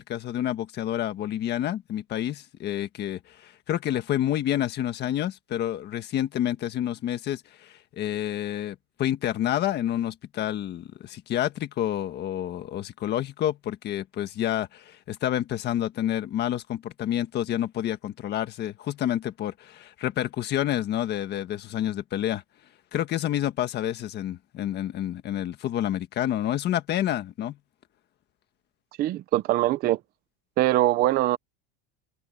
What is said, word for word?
caso de una boxeadora boliviana de mi país, eh, que creo que le fue muy bien hace unos años, pero recientemente, hace unos meses, eh, fue internada en un hospital psiquiátrico o, o psicológico porque pues ya estaba empezando a tener malos comportamientos, ya no podía controlarse, justamente por repercusiones, ¿no? de, de, de sus años de pelea. Creo que eso mismo pasa a veces en, en, en, en el fútbol americano, ¿no? Es una pena, ¿no? Sí, totalmente. Pero bueno,